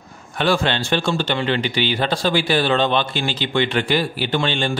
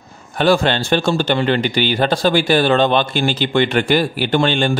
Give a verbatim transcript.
Hello friends, welcome to Tamil twenty three. சட்டசபை தேர்தலோட வாக்கு இன்னைக்கு போயிட்டுருக்கு. எட்டு மணிலேருந்து